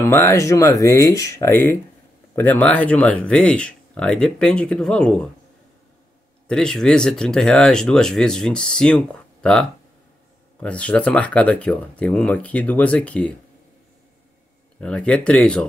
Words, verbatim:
mais de uma vez, aí quando é mais de uma vez, aí depende aqui do valor. Três vezes é trinta reais, duas vezes vinte e cinco, tá? Com essa data marcada aqui, ó. Tem uma aqui, duas aqui. Ela aqui é três, ó.